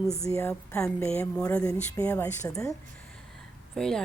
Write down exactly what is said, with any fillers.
kırmızıya, pembeye, mora dönüşmeye başladı. Böyle